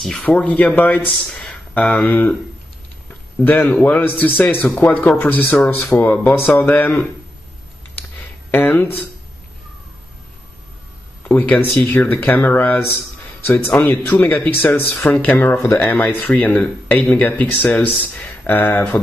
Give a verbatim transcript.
sixty-four gigabytes. Um, then what else to say? So quad-core processors for both of them, and we can see here the cameras. So it's only a two megapixels front camera for the M I three and the eight megapixels uh, for the